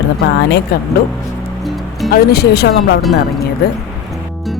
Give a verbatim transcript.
അപ്പോൾ ആനയെ കണ്ടു. അതിനുശേഷമാണ് നമ്മൾ അവിടെ നിന്ന് ഇറങ്ങിയത്.